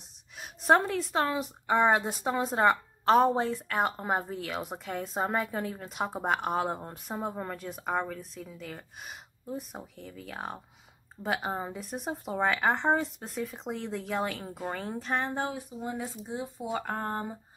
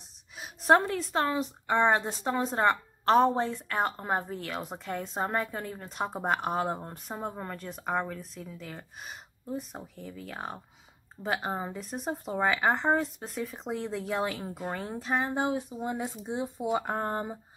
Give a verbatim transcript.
Some of these stones are the stones that are always out on my videos, okay? So I'm not going to even talk about all of them. Some of them are just already sitting there. Ooh, it's so heavy, y'all. But um, this is a fluorite. I heard specifically the yellow and green kind, though, is the one that's good for um